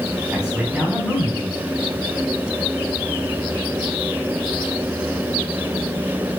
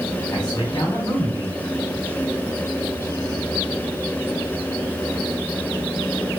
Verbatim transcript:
I slid down the moon.